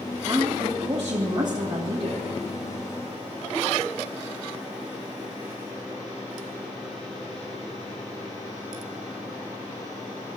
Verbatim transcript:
Ah, of course you must have a leader.